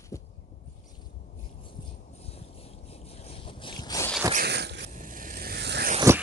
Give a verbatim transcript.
(no speech)